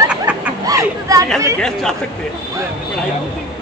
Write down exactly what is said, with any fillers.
जा सकते हैं।